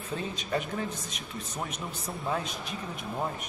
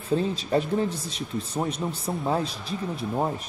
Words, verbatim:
frente, as grandes instituições não são mais dignas de nós.